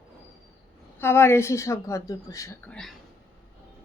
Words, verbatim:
আবার এসে সব ঘরদোর পরিষ্কার করা।